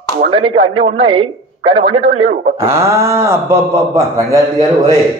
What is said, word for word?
వండడానికి అన్ని ఉన్నాయి కానీ వండేటోళ్ళు లేవు. అబ్బబ్బబ్బా రంగారెడ్డి గారు ఒరే